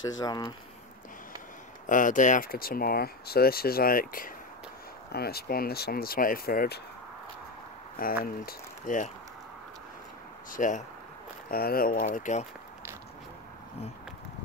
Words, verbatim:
This is um uh, day after tomorrow, so this is like I'm exploring this on the twenty-third, and yeah, so yeah, uh, a little while ago. Mm.